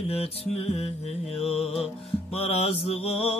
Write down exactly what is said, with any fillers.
etmiyor marazlık